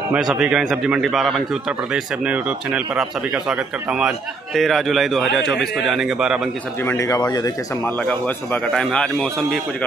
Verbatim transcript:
मैं शफीक राइन सब्जी मंडी बाराबंकी उत्तर प्रदेश से अपने यूट्यूब चैनल पर आप सभी का स्वागत करता हूँ। आज तेरह जुलाई दो हज़ार चौबीस को जानेंगे बाराबंकी सब्जी मंडी का भाव। ये देखिए सब माल लगा हुआ है, सुबह का टाइम है। आज मौसम भी कुछ